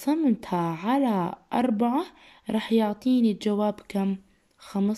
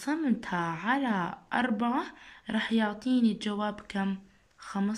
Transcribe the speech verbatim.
قسمتها على أربعة راح يعطيني الجواب كم؟ خمسة